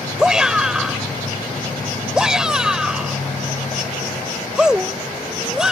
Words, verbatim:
Hoo-yah! Hoo-yah! Hoo!